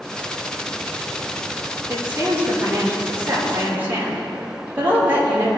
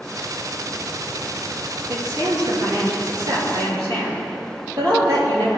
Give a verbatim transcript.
It stands for financial success, I understand. But I'll bet you never